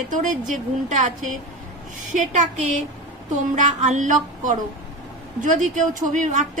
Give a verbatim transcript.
ভেতরের যে গুণটা আছে সেটাকে তোমরা আনলক করো। যদি কেউ ছবি আঁকতে